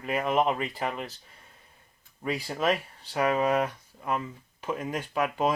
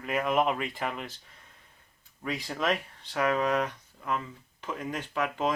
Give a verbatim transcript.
a lot of retailers recently, so uh, I'm putting this bad boy